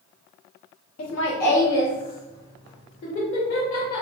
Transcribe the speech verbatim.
It's my anus.